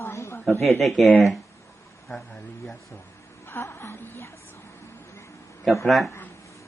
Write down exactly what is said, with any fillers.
ประเภทได้แก่พระอริยสงฆ์พระอริยสงฆ์กับพระ